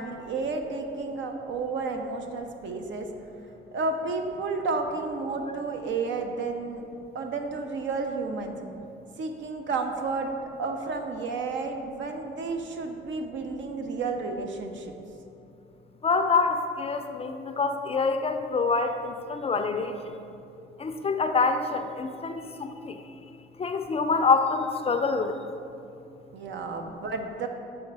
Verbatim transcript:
A taking uh, over emotional spaces. Uh, people talking more to A I than, uh, than to real humans, seeking comfort uh, from A I when they should be building real relationships. Well, that scares me because A I can provide instant validation, instant attention, instant soothing, things humans often struggle with. Yeah, but the